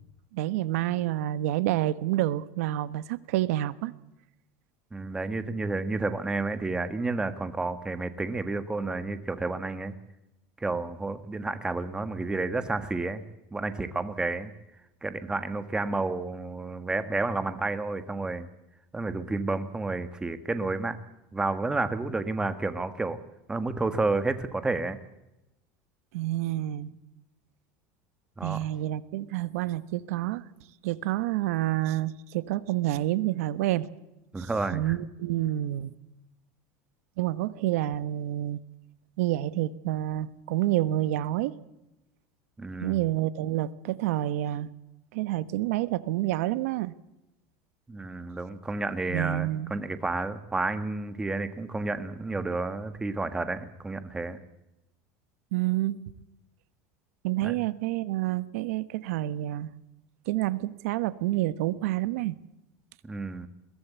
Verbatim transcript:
Để ngày mai mà giải đề cũng được, là hồi mà sắp thi đại học á. Ừ, đấy như như thời như thời bọn em ấy thì à, ít nhất là còn có cái máy tính để video call, là như kiểu thời bọn anh ấy, kiểu hộ- điện thoại cả bằng nói một cái gì đấy rất xa xỉ ấy. Bọn anh chỉ có một cái cái điện thoại Nokia màu bé bé bằng lòng bàn tay thôi, xong rồi vẫn phải dùng phím bấm, xong rồi chỉ kết nối mạng vào vẫn là Facebook được, nhưng mà kiểu nó kiểu nó ở mức thô sơ hết sức có thể ấy. À, à Đó. vậy là cái thời của anh là chưa có, chưa có à, chưa có công nghệ giống như thời của em. Đúng rồi. Ừ. Ừ. Nhưng mà có khi là như vậy thì à, cũng nhiều người giỏi, Ừ. cũng nhiều người tự lực. Cái thời à, cái thời chín mấy là cũng giỏi lắm á. Ừ, đúng, công nhận thì à, Ừ. công nhận cái khóa khóa anh thì này cũng công nhận cũng nhiều đứa thi giỏi thật đấy, công nhận thế. Ừ. Em Đấy. thấy à, cái à, cái cái, cái thời à, chín lăm chín sáu là cũng nhiều thủ khoa lắm á. Ừ.